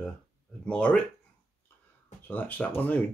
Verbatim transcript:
uh, admire it. So that's that one there.